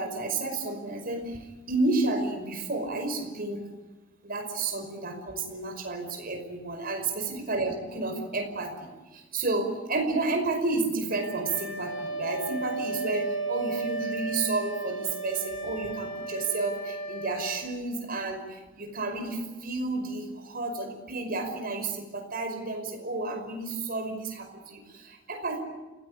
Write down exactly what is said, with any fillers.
that I said something. I said initially before I used to think that is something that comes naturally to everyone, and specifically I was talking of empathy. So em- you know, empathy is different from sympathy, right? Sympathy is where oh you feel really sorry for this person, or you can put yourself in their shoes and you can really feel the hurt or the pain they are feeling, and you sympathize with them and say, oh, I'm really sorry this happened to you. Empathy